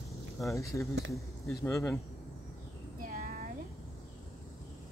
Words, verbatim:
Alright, see if he's, he's moving.